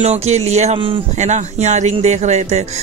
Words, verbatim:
लोगों के लिए हम है ना यहाँ रिंग देख रहे थे।